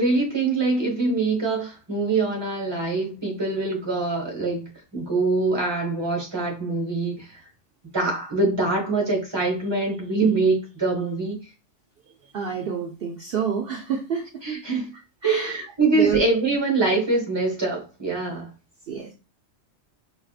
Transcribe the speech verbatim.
really think like if we make a movie on our life, people will go like go and watch that movie that with that much excitement we make the movie. I don't think so. Because There, everyone life is messed up. Yeah. yes.